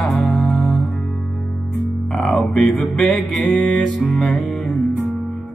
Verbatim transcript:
I'll be the biggest man